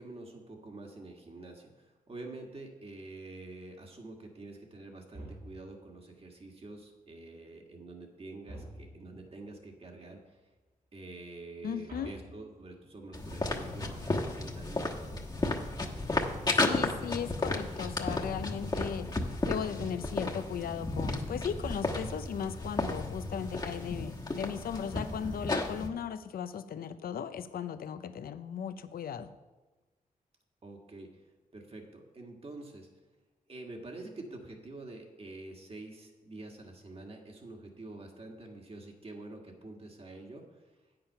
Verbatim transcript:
un poco más en el gimnasio. Obviamente, eh, asumo que tienes que tener bastante cuidado con los ejercicios eh, en donde tengas que, en donde tengas que cargar eh, Ujú. esto sobre tus hombros, por ejemplo, la sentadilla. Sí, sí, es correcto. O sea, realmente debo de tener cierto cuidado con, pues sí, con los pesos y más cuando justamente cae de, de mis hombros. O sea, cuando la columna ahora sí que va a sostener todo, es cuando tengo que tener mucho cuidado. Ok, perfecto. Entonces, eh, me parece que tu objetivo de eh, seis días a la semana es un objetivo bastante ambicioso y qué bueno que apuntes a ello.